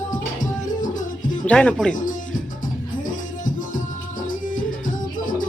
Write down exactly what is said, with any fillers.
जाय ना पुढे.